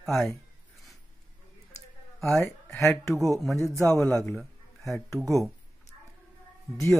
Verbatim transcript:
I I had to go म्हणजे जावं लागलं, हॅड टू गो. दियर